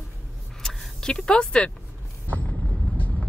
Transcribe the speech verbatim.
keep you posted.